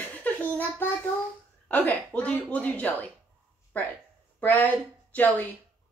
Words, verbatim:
Peanut butter. Okay, we'll do we'll do jelly. Bread. Bread, jelly,